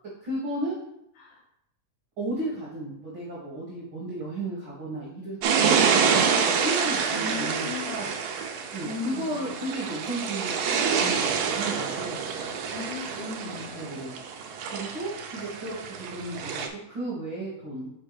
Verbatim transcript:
그러니까 그거는 어딜 가든 뭐 내가 뭐 어디 먼데 여행을 가거나 일을 하거나 음, 그거를 그게 높은 그리고 이제 그렇게 되는 거고 그 외의 돈